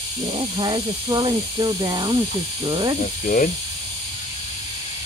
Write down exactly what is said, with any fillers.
Yeah, it has. The swelling is still down, which is good. That's good.